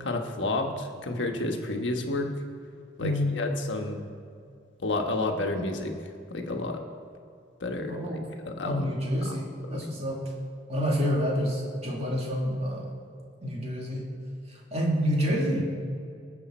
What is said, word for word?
kind of flopped compared to his previous work. Like he had some a lot a lot better music, like a lot better Oh, like uh, from album. New Jersey. That's what's up. One of my favorite rappers, Joe Budden, is from uh, New Jersey. And New Jersey